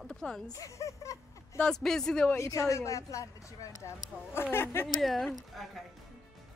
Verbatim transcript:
the plants. That's basically what you you're telling us. You buy a plant, it's your own damn fault. Uh, yeah. Okay.